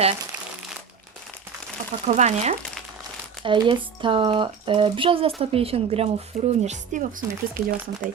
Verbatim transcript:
opakowanie. Jest to brzoza sto pięćdziesiąt gramów, również Stevo, w sumie wszystkie dzieła są tutaj